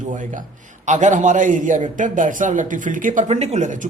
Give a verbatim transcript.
होएगा। अगर हमारा area vector direction of electric field के परपेंडिकुलर है,